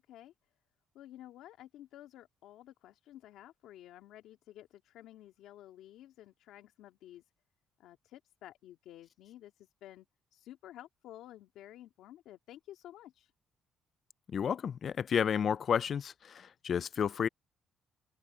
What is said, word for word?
Okay. Well, you know what? I think those are all the questions I have for you. I'm ready to get to trimming these yellow leaves and trying some of these uh, tips that you gave me. This has been super helpful and very informative. Thank you so much. You're welcome. Yeah, if you have any more questions, just feel free